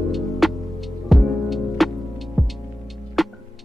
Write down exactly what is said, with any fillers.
(no speech)